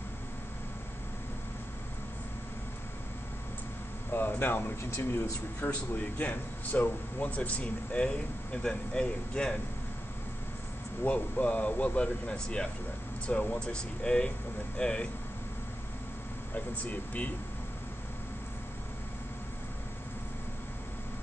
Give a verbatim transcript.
Uh, now I'm going to continue this recursively again. So once I've seen A and then A again, what uh, what letter can I see after that? So once I see A and then A, I can see a B,